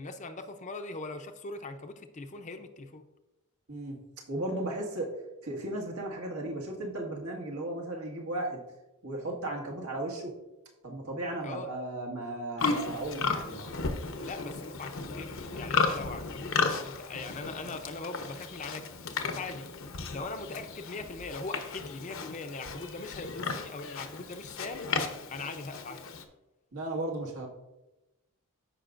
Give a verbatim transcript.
الناس اللي عندها خوف مرضي هو لو شاف صورة عنكبوت في التليفون هيرمي التليفون. امم وبرضه بحس في, في ناس بتعمل حاجات غريبه. شفت انت البرنامج اللي هو مثلا يجيب واحد ويحط عنكبوت على وشه؟ طب ما طبيعي انا اه ببقى ما مش معقول. لا بس خوف عنكبوت يفرق. يعني أنا لو عنكبوت، يعني انا انا انا بخاف بخاف من العناكب خوف عادي. لو انا متاكد مية في المية، لو هو اكد لي مية في المية ان العنكبوت ده مش هيقرصني او ان العنكبوت ده مش سام، انا عادي هقف عادي. لا انا برضه مش هبقى